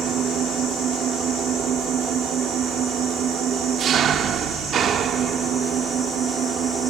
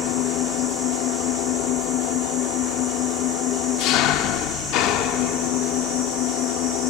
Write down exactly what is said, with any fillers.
(no speech)